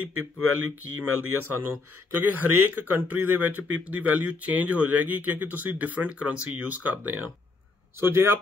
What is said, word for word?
पिप value की मिलती है सानू, क्योंकि हरेक कंट्री दे विच पिप की वैल्यू चेंज हो जाएगी क्योंकि तुसीं डिफरेंट करंसी यूज़ करते हैं। सो जे